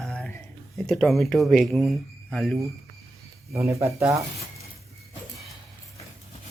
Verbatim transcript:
আর এতে টমেটো, বেগুন, আলু, ধনেপাতা,